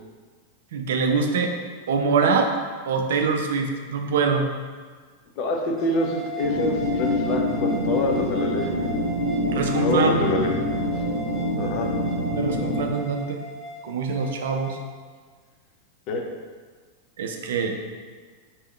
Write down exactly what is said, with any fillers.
Que le guste o Morat o Taylor Swift. No puedo. No, es que Taylor Swift es Red Flag con todas las de la ley. Resconflando. No, de la ley. Ajá. Resconflando andante. Como dicen los chavos. ¿Eh? Es que